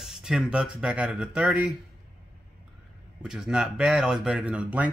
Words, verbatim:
ten bucks back out of the thirty, which is not bad. Always better than those blank